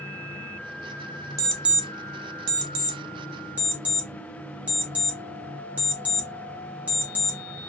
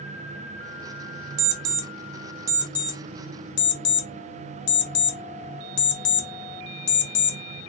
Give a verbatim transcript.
(no speech)